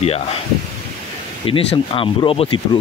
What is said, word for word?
Ya, ini seng ambruk apa diberuk